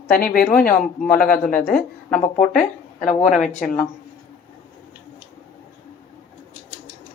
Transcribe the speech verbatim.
தனி வெறும் மிளகாத்தூள் அது நம்ம போட்டு அதில் ஊற வச்சிடலாம்.